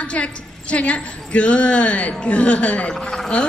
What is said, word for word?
Object, Chenya. Good, good.